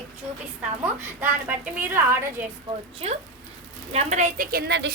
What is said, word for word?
చూపిస్తాము, దాన్ని బట్టి మీరు ఆర్డర్ చేసుకోవచ్చు. నెంబర్ అయితే కింద